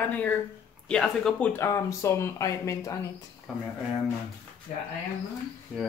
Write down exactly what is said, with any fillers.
on your, you have to go put um some ointment on it. Come here, Iron Man. Yeah, Iron Man? Yeah.